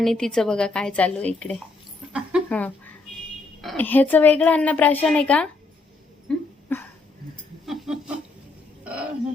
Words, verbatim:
आणि तिचं बघा काय चालू आहे इकडे. हा ह्याचं वेगळं अन्नप्राशन आहे का?